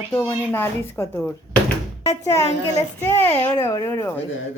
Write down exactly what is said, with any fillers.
কত মানে নালিশ কত ওর। আচ্ছা আঙ্কেল এসছে, ওরে ওরে ওরে বাবা।